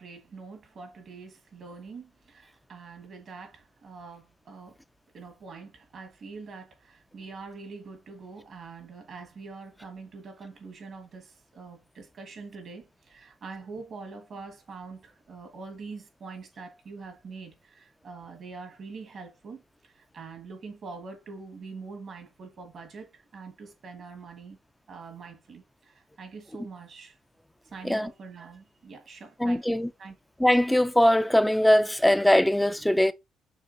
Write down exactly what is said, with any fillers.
great note for today's learning. And with that uh, uh, you know point, I feel that we are really good to go. And uh, as we are coming to the conclusion of this uh, discussion today, I hope all of us found uh, all these points that you have made, uh, they are really helpful, and looking forward to be more mindful for budget and to spend our money uh, mindfully. Thank you so much. Signing Yeah, off for now. Yeah, sure. thank Thank you. you. Thank you. Thank you for coming us and guiding us today.